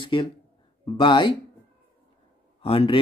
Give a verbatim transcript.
scale by one hundred